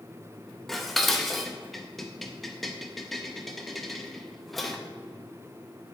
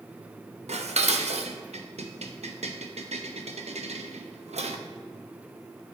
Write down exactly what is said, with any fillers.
(no speech)